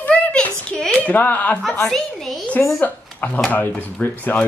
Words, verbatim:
Rubik's Cube. Did I? I've, I've I, seen these. As soon as I, I love how he just rips it open.